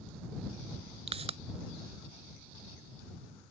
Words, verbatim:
(no speech)